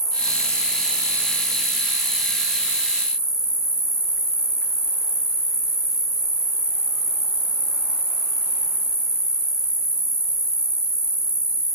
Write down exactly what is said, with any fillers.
(no speech)